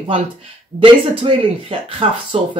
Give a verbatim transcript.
Want deze tweeling gaf zoveel